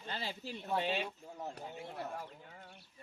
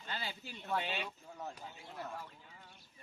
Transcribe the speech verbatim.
นั่นไหนพี่ทิ้นเว้